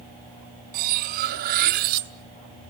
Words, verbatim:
(no speech)